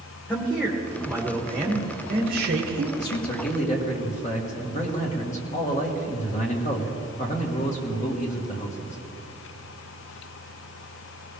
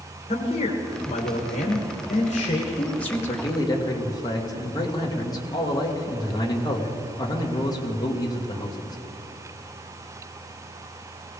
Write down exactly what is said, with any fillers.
Come here, my little man, and shake The hands. streets are gaily decorated with flags and bright lanterns, all alike in design and color, are hung in rows from the bogies of the houses.